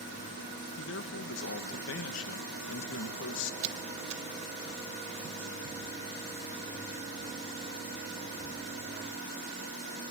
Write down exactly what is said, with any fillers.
He therefore resolved to banish him and to impose